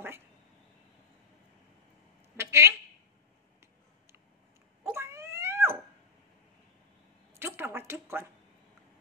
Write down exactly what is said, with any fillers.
hả? Bạch An. Wow. Chút ra qua chút coi.